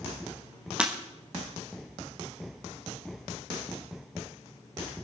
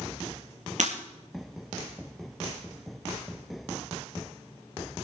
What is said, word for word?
(no speech)